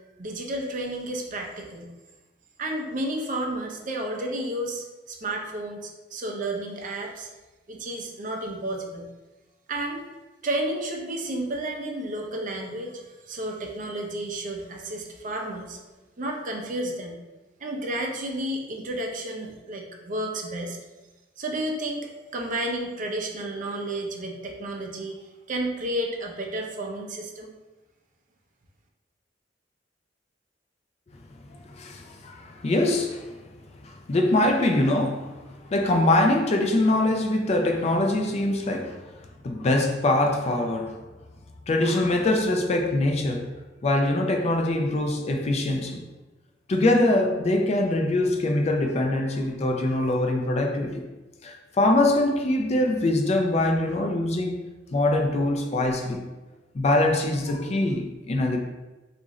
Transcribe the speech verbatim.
digital training is practical. And many farmers they already use smartphones, so learning apps, which is not impossible. And training should be simple and in local language, so technology should assist farmers, not confuse them. And gradually introduction like works best. So do you think combining traditional knowledge with technology can create a better farming system? Yes, that might be, you know, like combining traditional knowledge with the technology seems like the best path forward. Traditional methods respect nature, while you know technology improves efficiency. Together, they can reduce chemical dependency without you know lowering productivity. Farmers can keep their wisdom while you know using modern tools wisely. Balance is the key in agriculture.